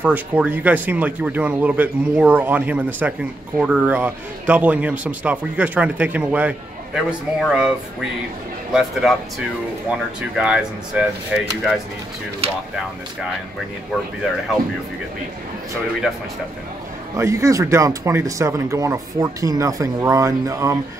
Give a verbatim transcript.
first quarter. You guys seemed like you were doing a little bit more on him in the second quarter, uh, doubling him some stuff. Were you guys trying to take him away? It was more of we left it up to one or two guys and said, hey, you guys need to lock down this guy, and we need, we'll be there to help you if you get beat. So we definitely stepped in. Uh, you guys were down twenty to seven and go on a fourteen nothing run. Um,